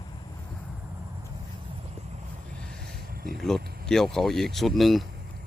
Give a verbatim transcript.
นี่รถเกี่ยวเขาอีกสุดหนึ่ง